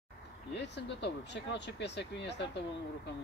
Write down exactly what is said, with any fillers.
Jestem gotowy. Przekroczy piesek linię startową, uruchomię.